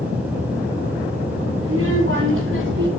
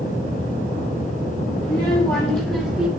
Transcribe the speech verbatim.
You know why I'm just going to speak?